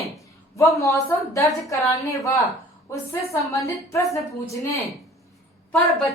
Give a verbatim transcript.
व मौसम दर्ज कराने व उससे संबंधित प्रश्न पूछने पर